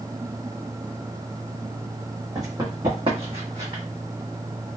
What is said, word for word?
(no speech)